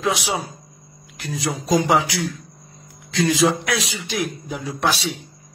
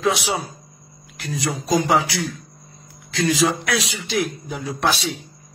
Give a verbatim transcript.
personnes qui nous ont combattus, qui nous ont insultés dans le passé,